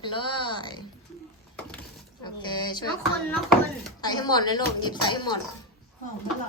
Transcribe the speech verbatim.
เลยโอเคช่วยน้องคนน้องคนใส่ให้หมดเลยลูกหยิบใส่ให้หมดของอร่อย